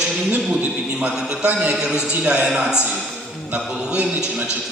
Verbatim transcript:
що він не буде піднімати питання, яке розділяє націю на половини чи на четверть.